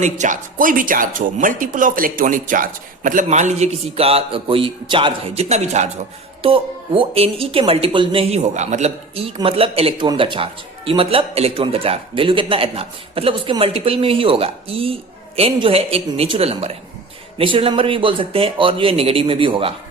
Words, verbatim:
Charge, कोई भी charge हो, मल्टीपल ऑफ इलेक्ट्रॉनिक चार्ज, मतलब मान लीजिए किसी का कोई चार्ज है, जितना भी चार्ज हो तो वो Ne के मल्टीपल में ही होगा। मतलब E मतलब इलेक्ट्रॉन का चार्ज, E मतलब इलेक्ट्रॉन का चार्ज, वैल्यू कितना इतना, मतलब उसके मल्टीपल में ही होगा। E N जो है एक नेचुरल नंबर है, नेचुरल नंबर भी बोल सकते हैं, और जो है नेगेटिव में भी होगा।